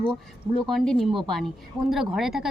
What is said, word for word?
Glucon D নিম্বু পানি। বন্ধুরা ঘরে থাকা